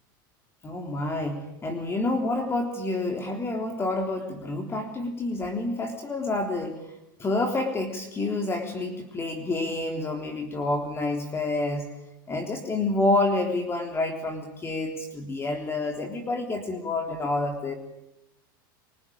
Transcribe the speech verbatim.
Oh my. And you know, what about you? Have you ever thought about the group activities? I mean, festivals are the perfect excuse actually to play games or maybe to organize fairs and just involve everyone, right from the kids to the elders. Everybody gets involved in all of it.